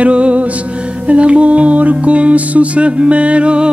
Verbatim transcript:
El amor con sus esmeros